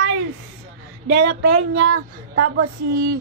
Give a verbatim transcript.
De La Peña, tapos si